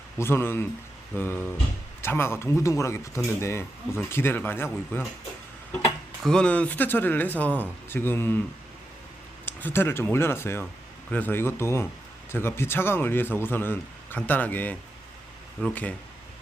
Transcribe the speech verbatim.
우선은 어, 자마가 동글동글하게 붙었는데 우선 기대를 많이 하고 있고요. 그거는 수태 처리를 해서 지금 수태를 좀 올려놨어요. 그래서 이것도 제가 빛 차광을 위해서 우선은 간단하게 이렇게